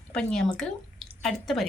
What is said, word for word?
അപ്പം ഇനി നമുക്ക് അടുത്ത പരിപാടി